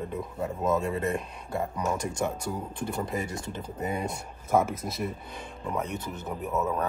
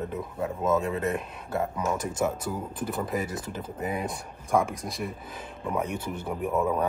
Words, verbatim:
I do. I gotta vlog every day. Got I'm on TikTok too. Two different pages, two different things, topics and shit. But my YouTube is gonna be all around.